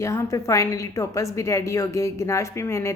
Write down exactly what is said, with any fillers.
यहाँ पे finally toppers भी रेडी हो गए। गनाश भी मैंने